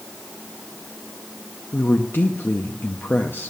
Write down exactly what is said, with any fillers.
We were deeply impressed.